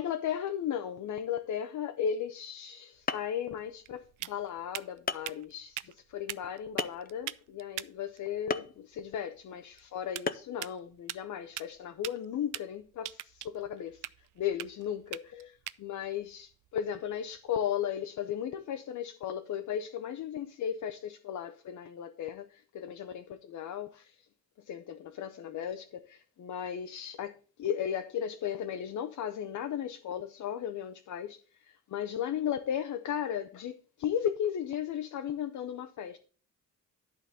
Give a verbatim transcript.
Inglaterra, não. Na Inglaterra, eles saem mais pra balada, bares. Se você for em bar, em balada, e aí você se diverte. Mas fora isso, não. Jamais. Festa na rua, nunca. Nem passou pela cabeça deles, nunca. Mas, por exemplo, na escola, eles faziam muita festa na escola. Foi o país que eu mais vivenciei festa escolar, foi na Inglaterra, porque eu também já morei em Portugal, passei um tempo na França, na Bélgica, mas aqui, aqui na Espanha também eles não fazem nada na escola, só reunião de pais. Mas lá na Inglaterra, cara, de quinze em quinze dias eles estavam inventando uma festa.